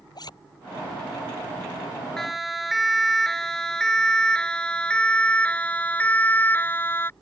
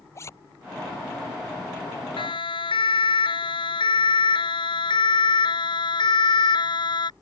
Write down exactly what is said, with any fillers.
(no speech)